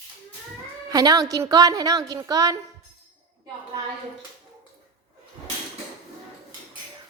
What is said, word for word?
ให้น้องกินก้อนให้น้องกินก้อนหยอกลายอยู่